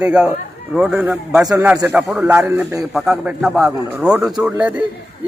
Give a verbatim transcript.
ఇక రోడ్డు బస్సులు నడిచేటప్పుడు లారీని పక్కకు పెట్టినా బాగుండు. రోడ్డు చూడలేదు.